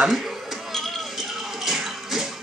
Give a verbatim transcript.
An.